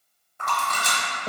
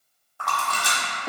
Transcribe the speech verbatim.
(no speech)